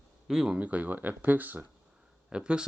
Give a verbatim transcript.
여기 뭡니까? 이거 에프엑스 에프엑스